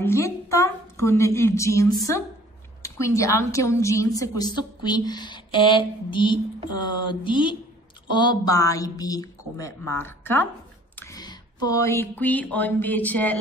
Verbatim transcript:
maglietta con il jeans, quindi anche un jeans. Questo qui è di, uh, di Obaibi come marca. Poi qui ho invece